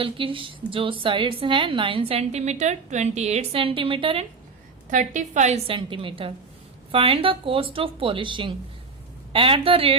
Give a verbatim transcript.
की जो साइड्स हैं nine centimetre, twenty eight centimetre and thirty five centimetre. Find the cost of polishing at the rate